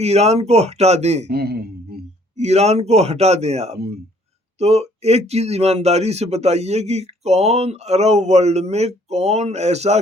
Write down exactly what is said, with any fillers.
Iran को हटा दें, ईरान को हटा दें आप, तो एक चीज ईमानदारी से बताइए कि कौन अरब वर्ल्ड में कौन ऐसा